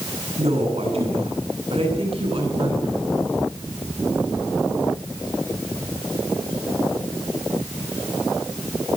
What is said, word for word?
No, I do not. But I think you untie.